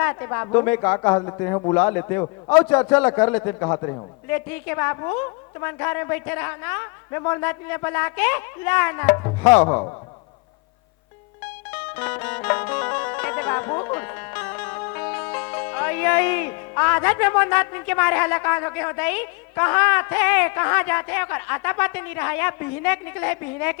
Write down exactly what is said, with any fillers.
बाबू। तो मैं कहा कहा लेते हो, बुला लेते हो और चर्चा ला कर लेते कहा रहे हो। ले ठीक है बाबू, तुम घर में बैठे रहो ना, मैं मोर नाती ले बुला के लाना। हाँ हाँ बाबू, यही आदत में मोर नाती के मारे हलाकान होके होते ही कहाँ थे कहाँ जाते और आता पाते नहीं रहा या बिहने निकले बिहने